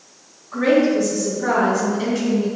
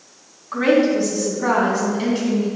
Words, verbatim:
Great was the surprise on entering the